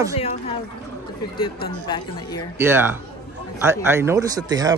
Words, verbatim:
They all have the fiftieth on the back and the ear. Yeah. I, I noticed that they have